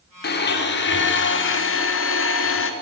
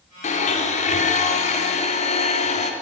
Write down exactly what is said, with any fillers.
(no speech)